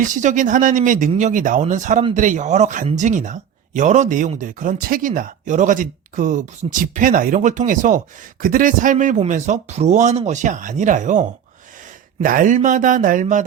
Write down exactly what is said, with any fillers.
일시적인 하나님의 능력이 나오는 사람들의 여러 간증이나 여러 내용들, 그런 책이나 여러 가지 그 무슨 집회나 이런 걸 통해서 그들의 삶을 보면서 부러워하는 것이 아니라요, 날마다 날마다